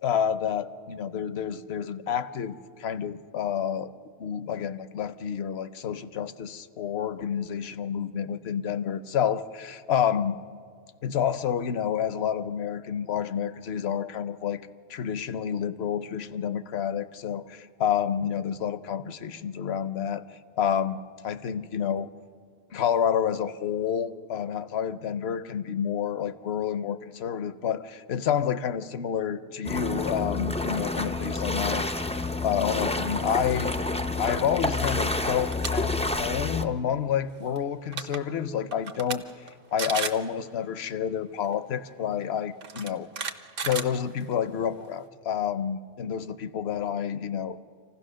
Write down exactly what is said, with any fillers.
uh, that, you know, there, there's there's an active kind of, uh, again, like lefty or like social justice or organizational movement within Denver itself. Um, it's also, you know, as a lot of American, large American cities are, kind of like traditionally liberal, traditionally democratic. So, um, you know, there's a lot of conversations around that. Um, I think, you know, Colorado as a whole, um, outside of Denver, can be more like rural and more conservative, but it sounds like kind of similar to you, um, you know, based on that. Uh, I, I've always kind of felt at home among like rural conservatives. Like I don't, I, I almost never share their politics, but I, I you know, those are the people that I grew up around, um, and those are the people that I, you know,